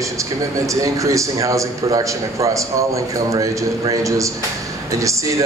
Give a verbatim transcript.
Its commitment to increasing housing production across all income ranges, and you see that